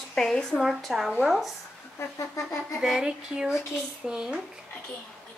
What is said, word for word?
space, more towels. Very cute okay. sink. Okay.